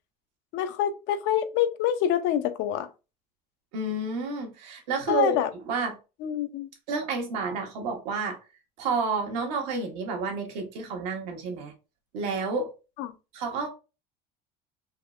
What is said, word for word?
ไม่ค่อย ไม่ค่อย ไม่ ไม่คิดว่าตัวเองจะกลัว อืม แล้วกค็ือเลยแบบ แบบว่า อืม เรื่องไอซ์บาร์อะ เขาบอกว่า พอ น้องตองเคยเห็นที่แบบว่าในคลิปที่เขานั่งกัน ใช่ไหม แล้วค่ะ เขาก็